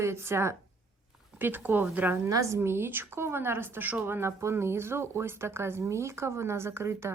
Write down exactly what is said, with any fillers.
Підковдра на змієчку, вона розташована понизу, ось така змійка, вона закрита